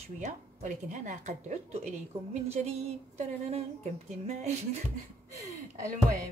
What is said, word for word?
شوية، ولكن هنا قد عدت إليكم من جديد. كابتن ماجد. المهم